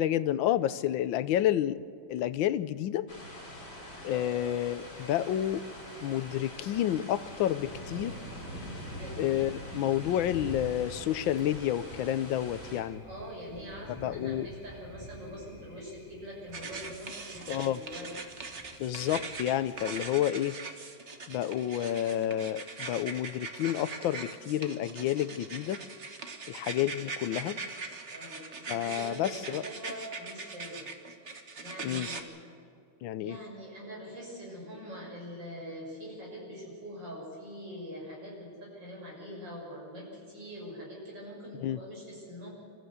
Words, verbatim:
ده جدا اه بس ال- الاجيال ال- الاجيال الجديده آه، بقوا مدركين اكتر بكتير آه، موضوع ال- السوشيال ميديا والكلام دوت يعني اه يعني هي عارفة ان احنا فبقوا بنفتح مثلا بنبص في الوش تجيب لك الموبايل قدامك وانت اه بتتكلم. بالظبط يعني فاللي هو ايه بقوا آه، بقوا مدركين اكتر بكتير الاجيال الجديده الحاجات دي كلها يعني فبس بقى حاجة تعرف مش حلوة. يعني امم ايه؟ يعني ايه يعني انا بحس ان هما ال- في حاجات بيشوفوها وفي حاجات بتفتح عينيهم عليها ومعلومات كتير وحاجات كده ممكن امم تبقى مش لسنهم.